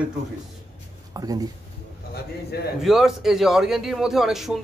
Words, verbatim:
Two piece organdie viewers. এই যে অর্গানডির মধ্যে অনেক সুন্দর